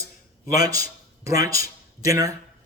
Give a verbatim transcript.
lunch, brunch, dinner,